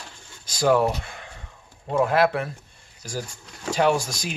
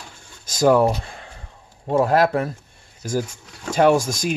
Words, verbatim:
So what'll happen is it tells the C